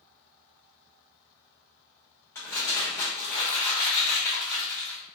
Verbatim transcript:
(no speech)